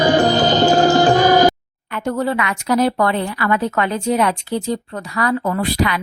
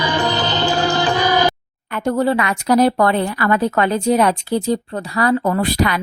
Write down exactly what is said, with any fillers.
এতগুলো নাচ গানের পরে আমাদের কলেজের আজকে যে প্রধান অনুষ্ঠান